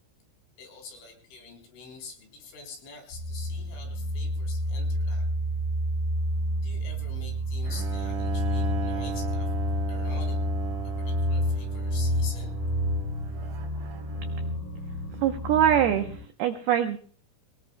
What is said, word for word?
I also like pairing drinks with different snacks to see how the flavors interact. Do you ever make team snack and drink nights af- around a particular flavor or season? Of course. Like for